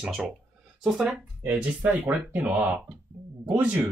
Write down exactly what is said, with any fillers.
しましょう。そうするとね、えー、実際これっていうのは、ごじゅう